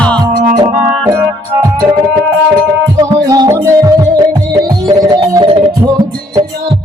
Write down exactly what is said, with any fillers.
দয়ালে